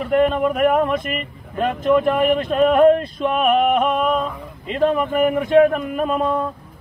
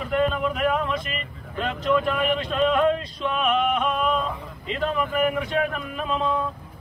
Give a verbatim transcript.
वर्धयामसि रक्षोचाय विष्णवे स्वाहा इदमग्ने नृषेदन्न मम